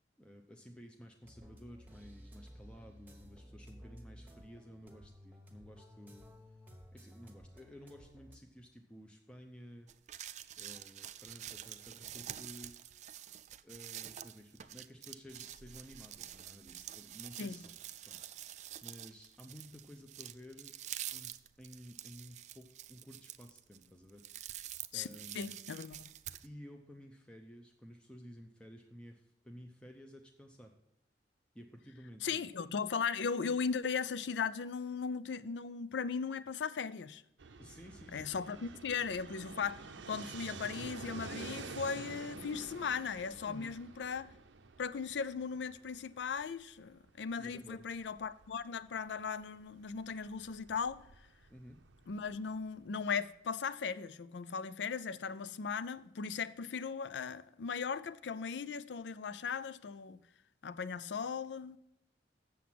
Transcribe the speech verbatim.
Uh, assim, países mais conservadores, mais, mais calados, onde as pessoas são um bocadinho mais frias, é onde eu gosto de ir. Não gosto... É assim, não gosto. Eu não gosto muito de sítios tipo Espanha, uh, França, etcétera, porque... Uh, não é que as pessoas sejam, sejam animadas, não é nada disso. Não sei, mas há muita coisa para ver em, em, em um, pouco, um curto espaço de tempo, estás a ver? Sim, um, é verdade. E eu, para mim, férias, quando as pessoas dizem férias, para mim, é, para mim férias é descansar. E a partir do momento... Sim, eu estou a falar, eu, eu indo a essas cidades, eu não, não, não, para mim não é passar férias. Sim, sim. É só para conhecer, é por isso o facto, quando fui a Paris e a Madrid foi fins de semana, é só mesmo para, para conhecer os monumentos principais. Em Madrid foi para ir ao Parque Warner, para andar lá no, nas montanhas russas e tal, uhum. Mas não, não é passar férias. Eu, quando falo em férias é estar uma semana, por isso é que prefiro a Maiorca, porque é uma ilha, estou ali relaxada, estou a apanhar sol.